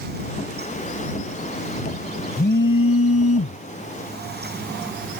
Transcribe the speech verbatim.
(no speech)